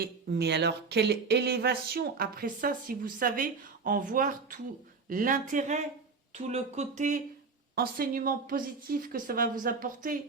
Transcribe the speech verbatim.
Mais alors, quelle élévation après ça, si vous savez en voir tout l'intérêt, tout le côté enseignement positif que ça va vous apporter.